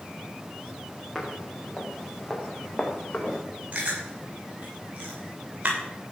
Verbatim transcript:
(no speech)